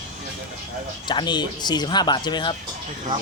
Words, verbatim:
จานนี้สี่สิบห้าบาทใช่ไหมครับครับ